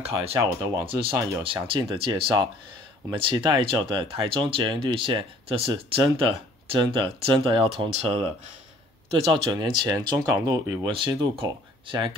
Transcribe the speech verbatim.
考一下我的网志上有详尽的介绍。我们期待已久的台中捷运绿线，这次真的真的真的要通车了。对照九年前中港路与文心路口，现在